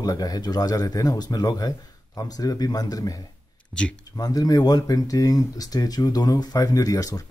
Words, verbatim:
लगा है, जो राजा रहते हैं ना उसमें लोग है। हम सिर्फ अभी मंदिर में है जी। मंदिर में वॉल पेंटिंग, स्टेचू दोनों फाइव हंड्रेड ईयर्स और